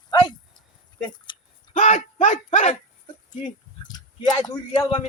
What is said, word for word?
এই high high high কি কি আই তুই গেল আমি